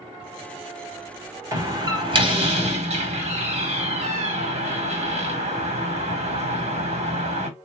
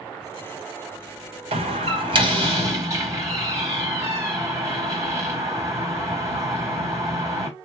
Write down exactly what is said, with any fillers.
(no speech)